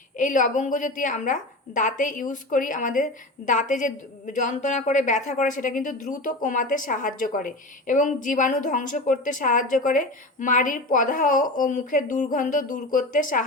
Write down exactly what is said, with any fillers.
এই লবঙ্গ যদি আমরা দাঁতে ইউজ করি, আমাদের দাঁতে যে যন্ত্রণা করে ব্যথা করে সেটা কিন্তু দ্রুত কমাতে সাহায্য করে এবং জীবাণু ধ্বংস করতে সাহায্য করে, মাড়ির পদাহ ও মুখের দুর্গন্ধ দূর করতে সাহায্য